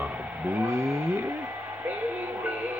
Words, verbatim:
boy.